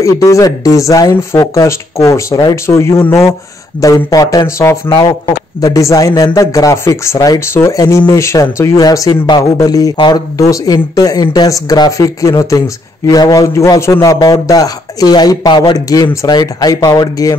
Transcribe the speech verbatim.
It is a design focused course, right? So you know the importance of now the design and the graphics, right? So animation. So you have seen Bahubali or those int intense graphic, you know, things. You have all, you also know about the A I powered games, right? High powered games.